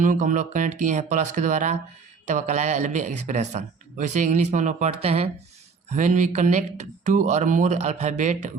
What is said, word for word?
को हम लोग कनेक्ट किए हैं प्लस के द्वारा, तब कहलाएगा एल बी एक्सप्रेशन। वैसे इंग्लिश में हम लोग पढ़ते हैं व्हेन वी कनेक्ट टू और मोर अल्फ़ाबेट